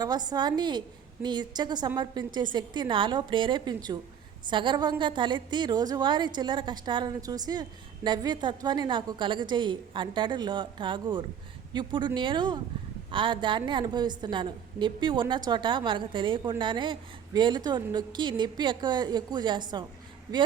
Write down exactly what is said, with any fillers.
సర్వస్వాన్ని నీ ఇచ్చకు సమర్పించే శక్తి నాలో ప్రేరేపించు. సగర్వంగా తలెత్తి రోజువారీ చిల్లర కష్టాలను చూసి నవ్వే తత్వాన్ని నాకు కలగజేయి అంటాడు ఠాగూర్. ఇప్పుడు నేను ఆ దాన్ని అనుభవిస్తున్నాను. నొప్పి ఉన్న చోట మనకు తెలియకుండానే వేలుతో నొక్కి నొప్పి ఎక్కువ ఎక్కువ చేస్తాం.